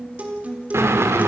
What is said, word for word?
(no speech)